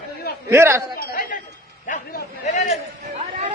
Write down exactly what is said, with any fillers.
Mira.